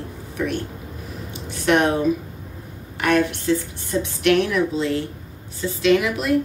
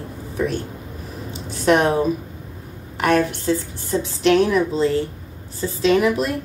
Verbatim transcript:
three. So I've sustainably, sustainably,